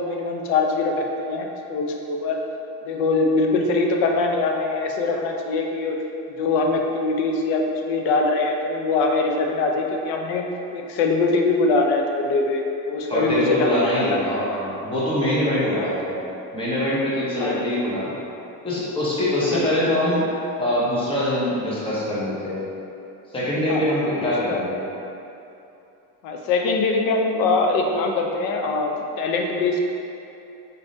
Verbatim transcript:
Minimum charge भी रख सकते हैं। तो इसके ऊपर देखो बिल्कुल फ्री तो करना नहीं, हमें ऐसे रखना चाहिए कि जो हम एक्टिविटीज़ या कुछ भी डाल रहे हैं तो वो हमें रिफर में आ जाए, क्योंकि हमने एक सेलिब्रिटी भी बुलाना है थोड़े पे, तो उसको भी मुझे बुलाना है। वो तो मेन इवेंट होगा, मेन इवेंट में तो सेलिब्रिटी ही बुलाना। उस उसके उससे पहले तो हम दूसरा दिन डिस्कस कर लेते हैं। सेकंड डे में हम क्या करेंगे? सेकंड डे में हम एक काम करते हैं, टैलेंट बेस्ड